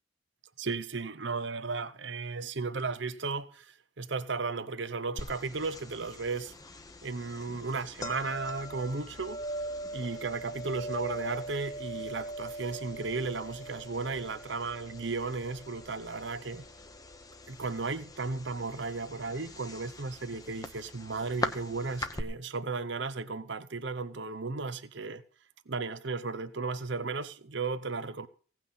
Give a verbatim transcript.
Sí, sí, no, de verdad. Eh, si no te la has visto, estás tardando, porque son ocho capítulos que te los ves en una semana como mucho, y cada capítulo es una obra de arte y la actuación es increíble, la música es buena y la trama, el guión es brutal. La verdad que cuando hay tanta morralla por ahí, cuando ves una serie que dices, madre mía, qué buena, es que solo me dan ganas de compartirla con todo el mundo, así que, Dani, has tenido suerte. Tú no vas a ser menos, yo te la recomiendo.